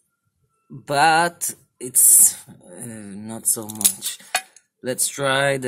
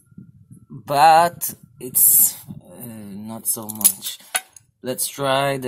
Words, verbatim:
but it's uh, not so much. Let's try the